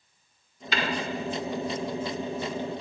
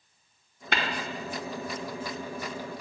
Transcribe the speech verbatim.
(no speech)